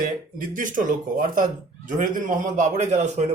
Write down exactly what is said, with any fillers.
নির্দিষ্ট লক্ষ্য, অর্থাৎ জহিরুদ্দিন মোহাম্মদ বাবরের যারা সৈন্য